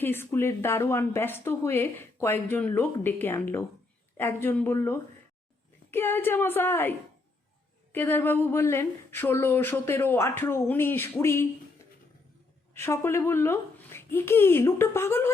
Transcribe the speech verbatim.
স্কুলের দারোয়ান ব্যস্ত হয়ে কয়েকজন লোক ডেকে আনলো। একজন বলল, কে হয়েছে মশাই? কেদারবাবু বললেন, ষোলো সতেরো আঠেরো উনিশ কুড়ি। সকলে বলল, এ কি, লোকটা পাগল